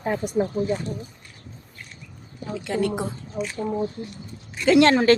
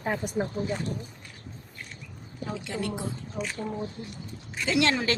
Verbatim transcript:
Tapos nagpuja ko. Mekaniko. Automotive. Ganyan mo din.